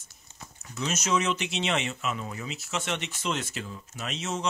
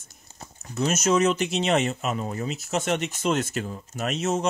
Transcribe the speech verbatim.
文章量的にはあの読み聞かせはできそうですけど、内容が